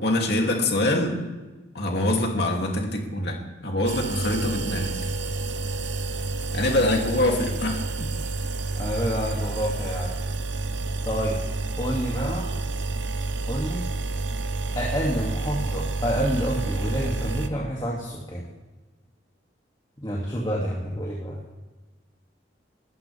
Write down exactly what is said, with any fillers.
وانا شايل لك سؤال هبوظ لك معلوماتك دي كلها، هبوظ لك الخريطة من دماغك. هنبعد عن الجغرافيا. أيوة جغرافيا يعني. طيب قول لي بقى، قول لي أقل محافظة، أقل قصدي ولاية في أمريكا من حيث عدد السكان. يلا شوف بقى تعمل إيه بقى.